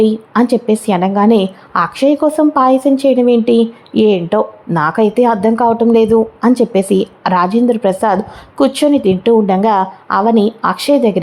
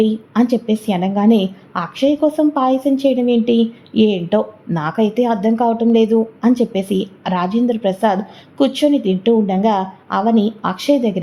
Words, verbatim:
అని చెప్పేసి అనగానే, అక్షయ్ కోసం పాయసం చేయడం ఏంటి, ఏంటో నాకైతే అర్థం కావటం లేదు అని చెప్పేసి రాజేంద్ర ప్రసాద్ కూర్చొని తింటూ ఉండగా అవని అక్షయ్ దగ్గర